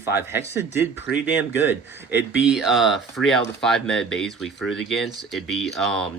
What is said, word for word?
five. Hexa did pretty damn good. It'd be uh three out of the five meta bays we threw it against. It'd be um